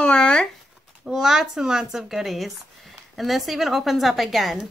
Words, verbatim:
more. Lots and lots of goodies. And this even opens up again.